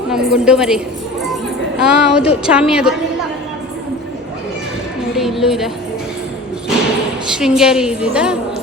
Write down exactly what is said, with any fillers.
ನಮ್ಮ ಗುಂಡು ಮರಿ. ಹಾಂ ಹೌದು, ಚಾಮಿ ಅದು ನೋಡಿ. ಇಲ್ಲೂ ಇದೆ, ಶೃಂಗೇರಿ ಇದಿದೆ.